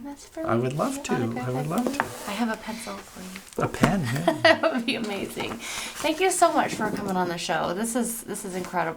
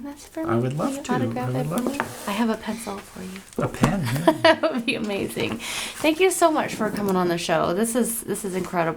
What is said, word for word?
That's for me. I would love to. I would love to. I have a pencil for you. A pen, yeah. That would be amazing. Thank you so much for coming on the show. This is this is incredible.